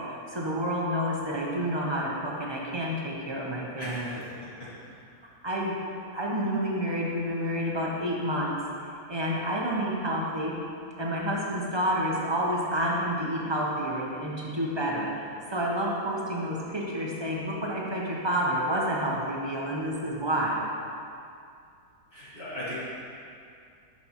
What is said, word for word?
so the world knows that I do know how to cook and I can take care of my family. I, I'm newly married, we've been married about eight months, and I don't eat healthy, and my husband's daughter is always on him to eat healthier and to do better. So I love posting those pictures saying, look what I fed your father, it was a healthy meal, and this is why. Yeah, I think